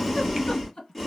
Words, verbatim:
(no speech)